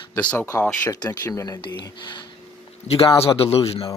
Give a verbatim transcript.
the so-called shifting community. You guys are delusional.